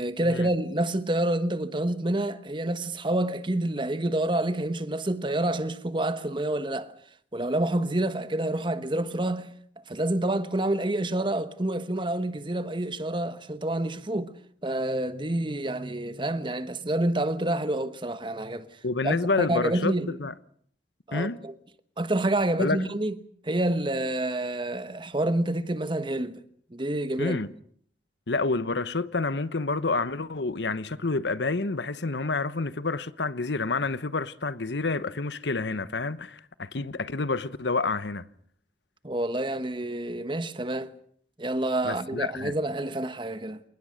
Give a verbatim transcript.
كده كده امم. نفس الطياره اللي انت كنت ناطط منها هي نفس اصحابك، اكيد اللي هيجوا يدوروا عليك هيمشوا بنفس الطياره عشان يشوفوك قاعد في الميه ولا لا. ولو لمحوا جزيره فاكيد هيروحوا على الجزيره بسرعه. فلازم طبعا تكون عامل اي اشاره او تكون واقف لهم على اول الجزيره باي اشاره عشان طبعا يشوفوك. فدي يعني فاهم، يعني انت السيناريو اللي انت عملته ده حلو قوي بصراحه، يعني عجبني. اكتر وبالنسبة حاجه للباراشوت عجبتني بتاع. اه امم. اكتر حاجه بقول عجبتني لك. يعني هي ال- حوار ان انت تكتب مثلا هيلب، دي جميله جدا. امم. لا، والباراشوت انا ممكن برضو اعمله يعني شكله يبقى باين، بحيث ان هم يعرفوا ان في باراشوت على الجزيره. معنى ان في باراشوت على الجزيره يبقى في مشكله هنا، فاهم؟ اكيد اكيد الباراشوت ده وقع هنا. والله يعني ماشي تمام. يلا بس انا لا. عايز انا الف انا حاجه كده.